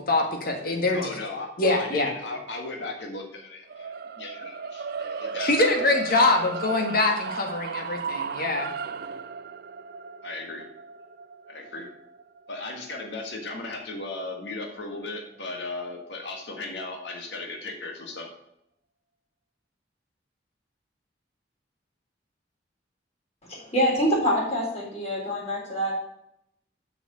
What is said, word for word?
thought because they're Oh no, I, yeah, I yeah. didn't. I, I went back and looked at it. Yeah, no, it, it She did a definitely. great job of going back and covering everything. Yeah. I agree. I agree. But I just got a message. I'm gonna have to uh, mute up for a little bit, but uh, but I'll still hang out. I just gotta go take care of some stuff. Yeah, I think the podcast idea, going back to that,